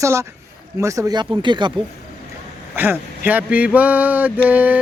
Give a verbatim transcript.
चला मस्तपैकी आपण केक कापू. Happy birthday